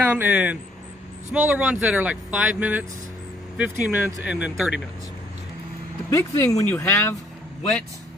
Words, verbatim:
And smaller ones that are like five minutes, fifteen minutes, and then thirty minutes. The big thing when you have wet